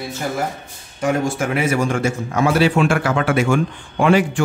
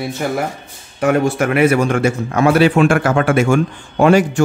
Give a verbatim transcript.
ইনশাল্লাহ, তাহলে বুঝতে পারবেন। এই যে বন্ধুরা দেখুন আমাদের এই ফোনটার কাভারটা দেখুন, অনেক